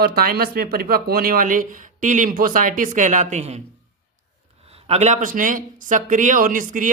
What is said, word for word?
और थाइमस में परिपक्व होने वाले टी लिम्फोसाइट्स कहलाते हैं। अगला प्रश्न है सक्रिय और निष्क्रिय